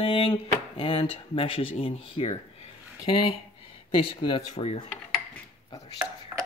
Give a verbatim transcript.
thing and meshes in here. Okay, basically that's for your other stuff here.